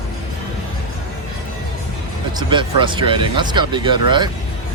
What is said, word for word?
It's a bit frustrating. That's gotta be good, right?